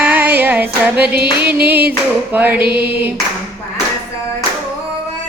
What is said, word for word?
સબરીની ઝૂંપડી